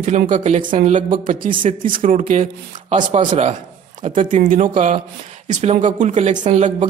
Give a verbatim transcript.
Film का collection लगभग पच्चीस से तीस करोड़ के आसपास रहा। अतः तीन दिनों का इस फिल्म का कुल कलेक्शन लगभग